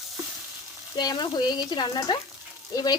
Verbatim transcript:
প্রায় আমার হয়ে গেছে রান্নাটা। এবারে